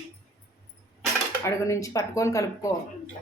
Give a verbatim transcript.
అడుగు నుంచి పట్టుకొని కలుపుకో.